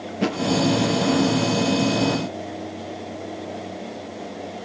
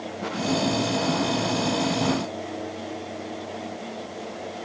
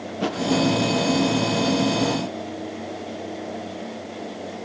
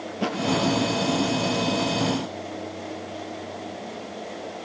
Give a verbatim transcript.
(no speech)